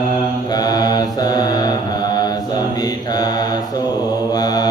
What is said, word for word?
กาสหัสมิทาโสวา